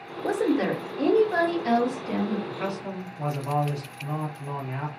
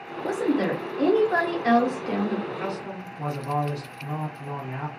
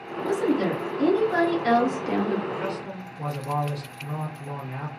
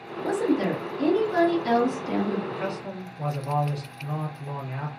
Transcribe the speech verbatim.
Wasn't there anybody else down there? The custom was abolished not long after.